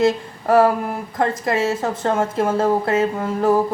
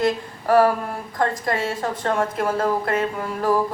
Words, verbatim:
खर्च करे, सब समाज के मतलब वो करे, लोगों को